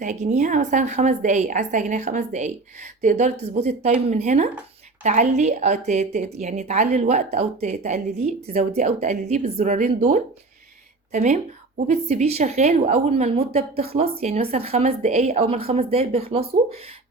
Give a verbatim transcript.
تعجنيها مثلا خمس دقايق، عايز تعجنيها خمس دقايق تقدري تظبطي التايم من هنا، تعلي يعني تعلي الوقت او تقلليه، تزوديه او تقلليه بالزرارين دول. تمام. وبتسيبيه شغال، واول ما المده بتخلص يعني مثلا خمس دقايق، اول ما الخمس دقايق بيخلصوا